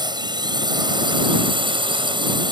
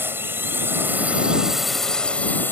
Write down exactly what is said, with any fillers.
(no speech)